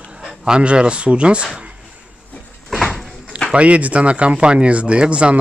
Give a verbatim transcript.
Анжеро-Судженск. Поедет она компания эс дэ экс.